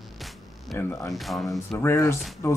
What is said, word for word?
and the uncommons. The rares, those